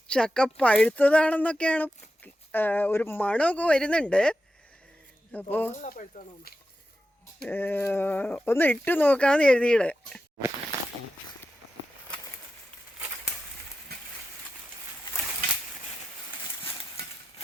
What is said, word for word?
ചക്ക പഴുത്തതാണെന്നൊക്കെയാണ് ഒരു മണമൊക്കെ വരുന്നുണ്ട്. അപ്പോൾ ഒന്ന് ഇട്ട് നോക്കാമെന്ന് കരുതിയത്.